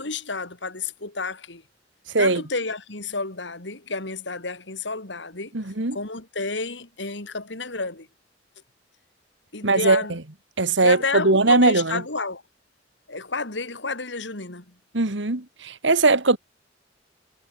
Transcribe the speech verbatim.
do estado para disputar aqui. Tanto Sei. tem aqui em Soledade, que a minha cidade é aqui em Soledade, Uhum. como tem em Campina Grande. E Mas tem, é, a, essa tem época até do o ano é torneio melhor, né? estadual. É quadrilha, quadrilha junina. Uhum. Essa época